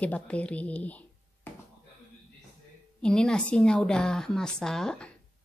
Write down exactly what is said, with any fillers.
di bakteri. Ini nasinya udah masak.